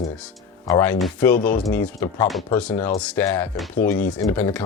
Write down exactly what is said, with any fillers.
business. All right, and you fill those needs with the proper personnel, staff, employees, independent